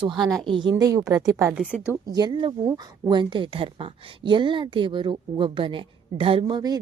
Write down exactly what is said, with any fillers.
ಸುಹಾನ ಈ ಹಿಂದೆಯೂ ಪ್ರತಿಪಾದಿಸಿದ್ದು ಎಲ್ಲವೂ ಒಂದೇ ಧರ್ಮ, ಎಲ್ಲ ದೇವರು ಒಬ್ಬನೇ, ಧರ್ಮವೇ